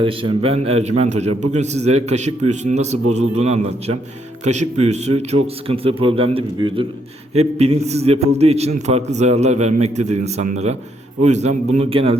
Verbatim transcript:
Arkadaşlarım, ben Ercüment Hoca. Bugün sizlere kaşık büyüsünün nasıl bozulduğunu anlatacağım. Kaşık büyüsü çok sıkıntılı, problemli bir büyüdür. Hep bilinçsiz yapıldığı için farklı zararlar vermektedir insanlara. O yüzden bunu genelde